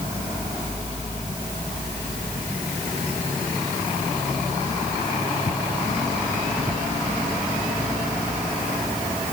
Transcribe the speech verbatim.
(no speech)